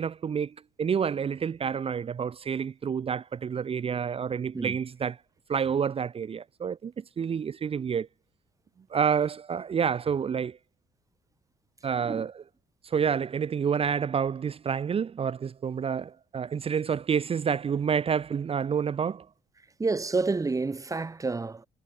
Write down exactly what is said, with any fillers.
enough to make anyone a little paranoid about sailing through that particular area or any Mm. planes that fly over that area. So I think it's really it's really weird. Uh, s- uh yeah. So like uh, so yeah, like anything you wanna add about this triangle or this Bermuda uh, incidents or cases that you might have uh, known about? Yes, certainly. In fact, uh,